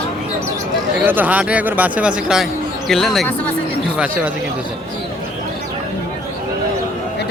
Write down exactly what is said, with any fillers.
এগুলো তো হাটে একবার বাছে বাছে খায়, কিনলেন নাকি? বাছে বাছে কিনতেছে।